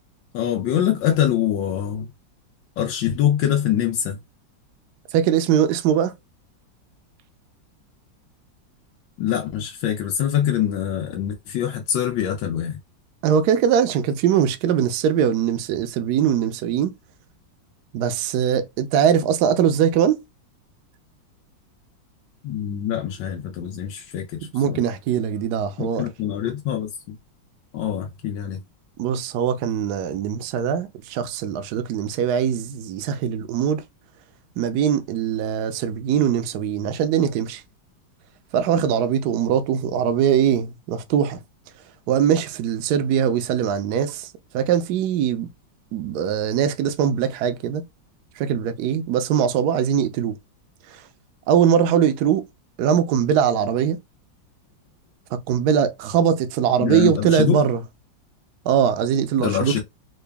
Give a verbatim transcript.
اه بيقول لك قتلوا آه، ارشيدوك كده في النمسا. فاكر اسمه اسمه بقى؟ لا مش فاكر، بس انا فاكر ان آه، ان في واحد صربي قتله يعني. هو كده كده عشان كان في مشكلة بين الصربيا والنمس الصربيين والنمساويين. بس آه، انت عارف اصلا قتلوا ازاي كمان؟ مم، لا مش عارف قتله ازاي، مش فاكر ممكن بصراحة. احكي لك، دي ده ممكن حوار. اكون قريتها بس. اه احكي لي عليه. بص، هو كان النمسا ده الشخص الارشيدوك النمساوي عايز يسهل الامور ما بين الصربيين والنمساويين عشان الدنيا تمشي. فراح واخد عربيته ومراته وعربية ايه مفتوحة، وقام ماشي في صربيا ويسلم على الناس. فكان في ب- ناس كده اسمهم بلاك حاجة كده، مش فاكر بلاك ايه، بس هم عصابة عايزين يقتلوه. أول مرة حاولوا يقتلوه رموا قنبلة على العربية، فالقنبلة خبطت في العربية ده ده وطلعت ارشيدوك. بره. اه، عايزين يقتلوا ده الأرشيدوك. الارشيد